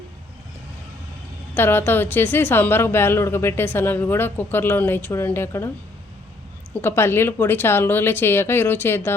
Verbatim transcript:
తర్వాత వచ్చేసి సాంబార్కు బ్యాళ్ళు ఉడకబెట్టేసాను, అవి కూడా కుక్కర్లో ఉన్నాయి చూడండి అక్కడ. ఇంకా పల్లీల పొడి చాలా రోజులే చేయక ఈరోజు చేద్దాం